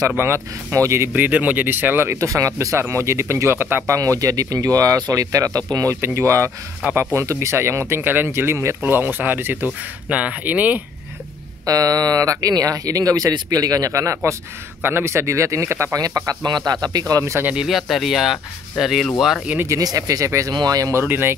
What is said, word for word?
besar banget. Mau jadi breeder, mau jadi seller itu sangat besar. Mau jadi penjual ketapang, mau jadi penjual soliter ataupun mau penjual apapun itu bisa. Yang penting kalian jeli melihat peluang usaha di situ. Nah, ini Uh, rak ini ah ini nggak bisa disepilikannya karena kos karena bisa dilihat ini ketapangnya pekat banget ah. Tapi kalau misalnya dilihat dari ya dari luar ini jenis F C C P semua yang baru dinaik